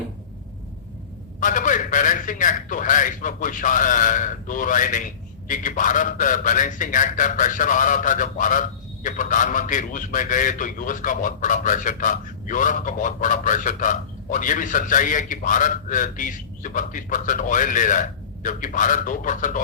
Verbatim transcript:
हाँ देखो, एक बैलेंसिंग एक्ट तो है, इसमें कोई दो राय नहीं, क्योंकि भारत बैलेंसिंग एक्ट है। प्रेशर आ रहा था जब भारत के प्रधानमंत्री रूस में गए तो यूएस का बहुत बड़ा प्रेशर था, यूरोप का बहुत बड़ा प्रेशर था। और ये भी सच्चाई है कि भारत तीस से बत्तीस परसेंट ऑयल ले रहा है, जबकि भारत दो परसेंट